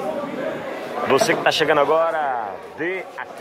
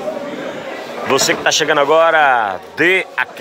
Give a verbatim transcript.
Você que tá chegando agora, dê a